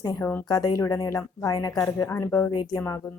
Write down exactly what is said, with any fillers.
സ്നേഹവും കഥയിലുടനീളം വായനക്കാർക്ക് അനുഭവവേദ്യമാകുന്നു.